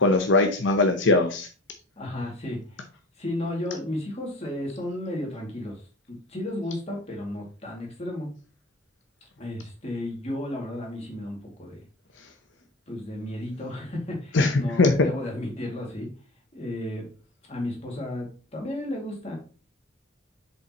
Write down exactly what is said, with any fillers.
con los rides más balanceados. Ajá, sí. Sí, no, yo, mis hijos eh, son medio tranquilos. Sí les gusta, pero no tan extremo. Este, yo la verdad a mí sí me da un poco de, pues de miedito. No, debo de admitirlo así. Eh, a mi esposa también le gusta,